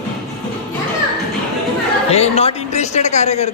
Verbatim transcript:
हे not interested कार्य करते.